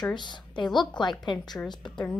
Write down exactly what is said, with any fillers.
pinchers. They look like pinchers, but they're